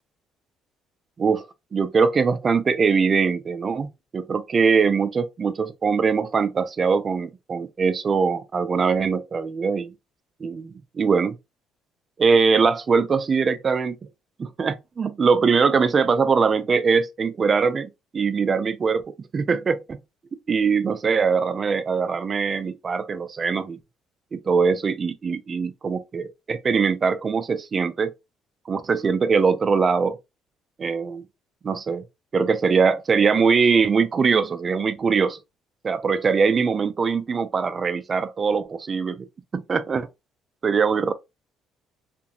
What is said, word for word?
Uf, yo creo que es bastante evidente, ¿no? Yo creo que muchos, muchos hombres hemos fantaseado con, con eso alguna vez en nuestra vida y, y, y bueno, eh, la suelto así directamente. Lo primero que a mí se me pasa por la mente es encuerarme y mirar mi cuerpo y no sé, agarrarme, agarrarme mis partes, los senos y, y todo eso y, y, y y como que experimentar cómo se siente, cómo se siente el otro lado. Eh, no sé, creo que sería, sería muy, muy curioso, sería muy curioso. O sea, aprovecharía ahí mi momento íntimo para revisar todo lo posible. Sería muy raro.